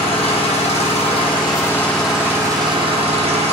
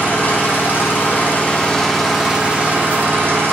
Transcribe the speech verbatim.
(no speech)